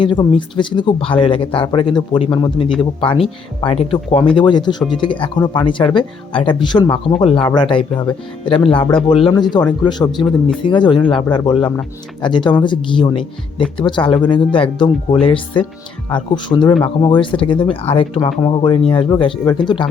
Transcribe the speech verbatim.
এরকম mixed veg কিন্তু খুব ভালোই লাগে। তারপরে কিন্তু পরিমাণ মতো আমি দিয়ে দেবো পানি, পানিটা একটু কমই দেবো যেহেতু সবজি থেকে এখনও পানি ছাড়বে, আর এটা ভীষণ মাখো মাখো লাবড়া টাইপের হবে। এটা আমি লাবড়া বললাম না যেহেতু অনেকগুলো সবজির মধ্যে মিসিং আছে, ওই জন্য লাবড়া আর বললাম না। আর যেহেতু আমার কাছে ঘিও নেই, দেখতে পাচ্ছ আলুগুলো কিন্তু একদম গলে এসছে আর খুব সুন্দরভাবে মাখো মাখো এসছে। এটা কিন্তু আমি আর একটু মাখো মাখো করে নিয়ে আসবো গ্যাস। এবার কিন্তু